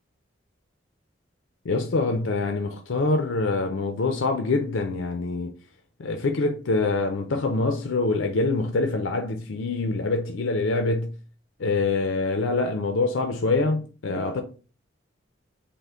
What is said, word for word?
يا اسطى انت يعني مختار آه، موضوع صعب جدا يعني. آه، فكرة آه، منتخب مصر والأجيال المختلفة اللي عدت فيه واللعيبة التقيلة اللي لعبت. آه، لا لا الموضوع صعب شوية. آه، أعتقد